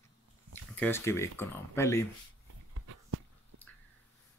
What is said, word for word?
Keskiviikkona on peli.